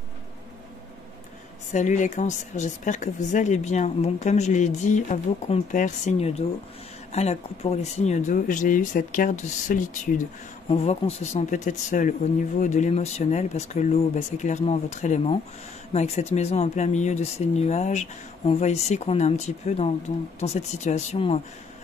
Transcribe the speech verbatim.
Salut les cancers, j'espère que vous allez bien. Bon, comme je l'ai dit à vos compères signes d'eau, à la coupe pour les signes d'eau, j'ai eu cette carte de solitude. On voit qu'on se sent peut-être seul au niveau de l'émotionnel, parce que l'eau, bah, c'est clairement votre élément. Mais avec cette maison en plein milieu de ces nuages, on voit ici qu'on est un petit peu dans, dans, dans cette situation